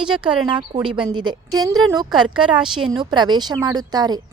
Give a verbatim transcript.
ಖನಿಜಕರಣ ಕೂಡಿ ಬಂದಿದೆ. ಚಂದ್ರನು ಕರ್ಕ ರಾಶಿಯನ್ನು ಪ್ರವೇಶ ಮಾಡುತ್ತಾರೆ.